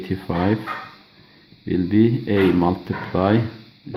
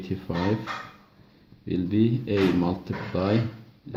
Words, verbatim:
eighty-five will be A multiply